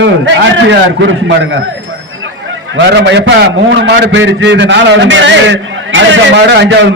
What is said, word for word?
RTR குருசு மாடுங்க வர எப்ப மூணு மாடு போயிருச்சு, இது நாலாவது மாடு, அடுத்த மாடு அஞ்சாவது